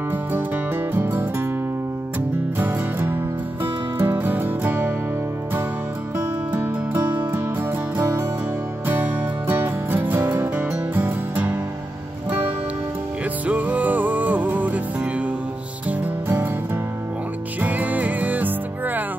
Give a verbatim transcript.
It's so diffused, wanna kiss the ground.